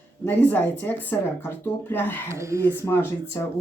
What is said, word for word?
нарізається як сира картопля і смажиться у